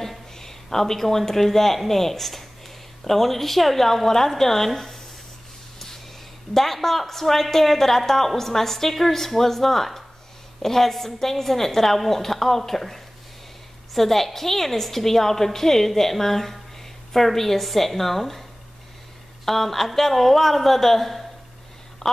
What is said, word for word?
I'll be going through that next. But I wanted to show y'all what I've done. That box right there that I thought was my stickers was not. It has some things in it that I want to alter. So that can is to be altered too, that my Furby is sitting on. Um, I've got a lot of other